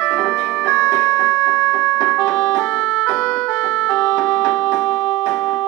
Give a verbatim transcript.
(no speech)